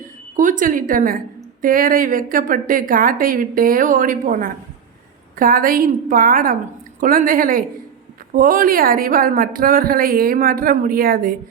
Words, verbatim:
கூச்சலிட்டன. தேரை வெக்கப்பட்டு காட்டை விட்டே ஓடிப்போனான். கதையின் பாடம்: குழந்தைகளே, போலி அறிவால் மற்றவர்களை ஏமாற்ற முடியாது.